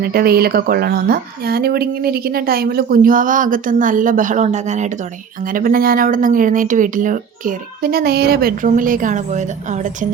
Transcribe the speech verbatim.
എന്നിട്ട് വെയിലൊക്കെ കൊള്ളണമെന്ന്. ഞാനിവിടെ ഇങ്ങനെ ഇരിക്കുന്ന ടൈമിൽ കുഞ്ഞുവാവ അകത്തുനിന്ന് നല്ല ബഹളം ഉണ്ടാക്കാനായിട്ട് തുടങ്ങി. അങ്ങനെ പിന്നെ ഞാൻ അവിടെ നിന്ന് എഴുന്നേറ്റ് വീട്ടിൽ കയറി. പിന്നെ നേരെ ബെഡ്റൂമിലേക്കാണ് പോയത്. അവിടെ ചെന്ന്